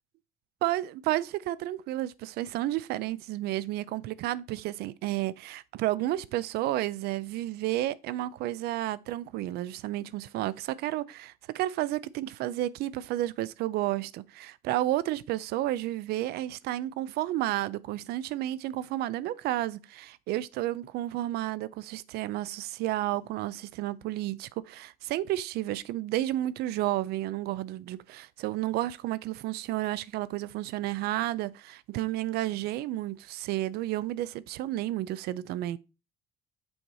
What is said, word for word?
Pode, pode ficar tranquila, as pessoas são diferentes mesmo, e é complicado porque, assim, é, para algumas pessoas, é, viver é uma coisa tranquila, justamente como você falou, eu só quero, só quero fazer o que tem que fazer aqui para fazer as coisas que eu gosto. Para outras pessoas, viver é estar inconformado, constantemente inconformado. É meu caso. Eu estou inconformada com o sistema social, com o nosso sistema político. Sempre estive, acho que desde muito jovem, eu não gosto de se eu não gosto de como aquilo funciona, eu acho que aquela coisa funciona errada. Então eu me engajei muito cedo e eu me decepcionei muito cedo também.